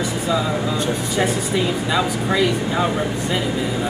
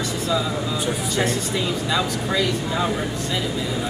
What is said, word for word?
versus uh, uh, Chester Steams, and that was crazy. Y'all represented, man. Like,